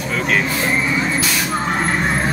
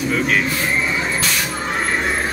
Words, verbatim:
Spooky.